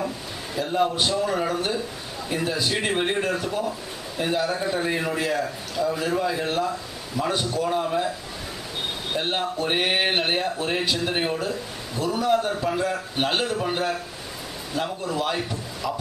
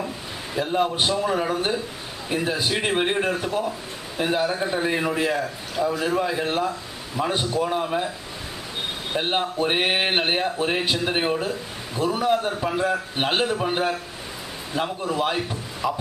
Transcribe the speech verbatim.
எல்லா உற்சவங்களும் நடந்து இந்த சீடி வெளியிடறதுக்கும் இந்த அறக்கட்டளையினுடைய நிர்வாகிகள்லாம் மனசு கோணாமல் எல்லாம் ஒரே நிலையாக ஒரே சிந்தனையோடு குருநாதர் பண்ணுறார், நல்லது பண்ணுறார், நமக்கு ஒரு வாய்ப்பு.